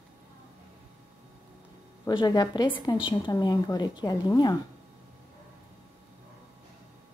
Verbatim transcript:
Vou jogar pra esse cantinho também agora aqui a linha, ó.